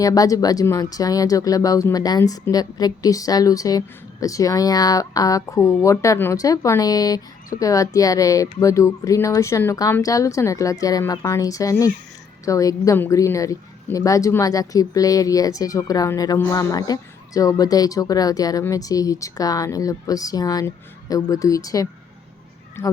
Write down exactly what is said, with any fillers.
અહીંયા બાજુ બાજુમાં છે. અહીંયા જો ક્લબ હાઉસમાં ડાન્સ પ્રેક્ટિસ ચાલુ છે. પછી અહીંયા આખું વોટરનું છે, પણ એ શું કહેવાય અત્યારે બધું રિનોવેશનનું કામ ચાલુ છે ને, એટલે અત્યારે એમાં પાણી છે નહીં. જો એકદમ ગ્રીનરી. ને બાજુમાં જ આખી પ્લે એરિયા છે છોકરાઓને રમવા માટે. જો બધાય છોકરાઓ ત્યાં રમે છે, હિંચકા અને લપસ્યા ને એવું બધું છે.